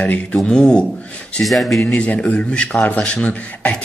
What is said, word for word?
Sizdər biriniz, yəni ölmüş qardaşının əti